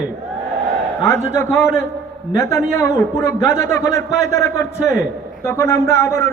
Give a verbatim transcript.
আজ যখন নেতানিয়াহু পুরো গাজা দখলের পায়তারা করছে তখন আমরা আবার